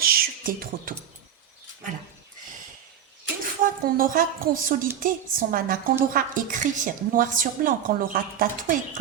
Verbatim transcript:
chuter trop tôt. Voilà. Une fois qu'on aura consolidé son mana, qu'on l'aura écrit noir sur blanc, qu'on l'aura tatoué,